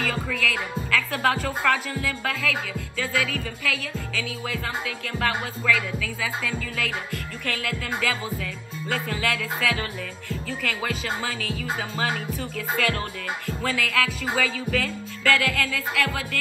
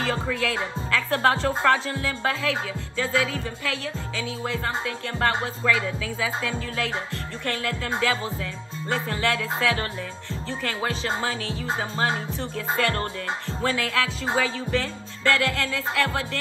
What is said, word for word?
your creator. Ask about your fraudulent behavior. Does it even pay you? Anyways, I'm thinking about what's greater. Things that stimulate her. You can't let them devils in. Listen, let it settle in. You can't waste your money. Use the money to get settled in. When they ask you where you been, better and it's evident.